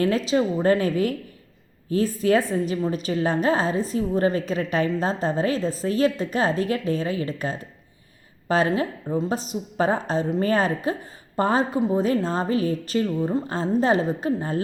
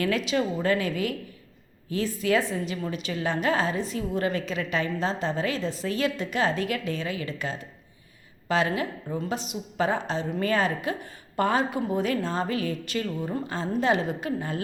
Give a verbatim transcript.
நினச்ச உடனே ஈஸியாக செஞ்சு முடிச்சிடலாங்க. அரிசி ஊற வைக்கிற டைம் தான் தவிர இதை செய்யறதுக்கு அதிக நேரம் எடுக்காது. பாருங்கள், ரொம்ப சூப்பராக அருமையாக இருக்குது. பார்க்கும்போதே நாவில் எச்சில் ஊறும், அந்த அளவுக்கு நல்ல